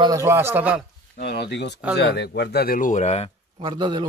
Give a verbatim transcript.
Vado sulla statale. No, no, dico scusate, guardate l'ora, eh. Guardate l'ora.